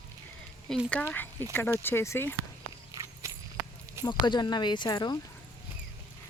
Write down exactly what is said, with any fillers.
ఇంకా ఇక్కడ వచ్చేసి మొక్కజొన్న వేశారు.